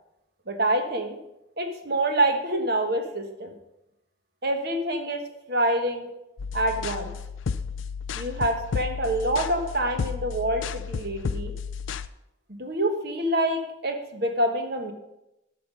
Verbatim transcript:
But I think it's more like the nervous system. Everything is firing at once. You have spent a lot of time in the walled city lately. Do you feel like it's becoming a